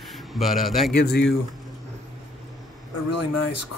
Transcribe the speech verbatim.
But uh, that gives you a really nice